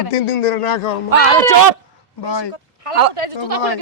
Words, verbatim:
তিন দিন ধরে না খাওয়া। আরে চুপ ভাই।